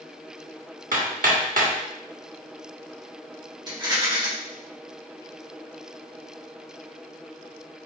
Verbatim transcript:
(no speech)